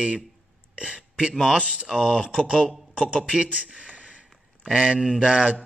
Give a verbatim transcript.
peat moss or cocoa cocoa peat, and uh,